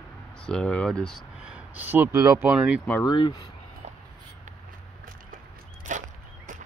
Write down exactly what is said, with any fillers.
So I just slipped it up underneath my roof.